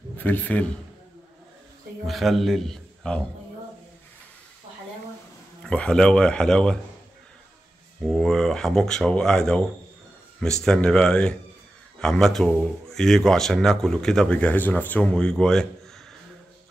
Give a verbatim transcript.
فلفل مخلل اهو، وحلاوه وحلاوه يا حلاوه، وحموكش اهو قاعد اهو مستني بقى ايه عمته ييجوا عشان ناكل وكده، بيجهزوا نفسهم ويجوا ايه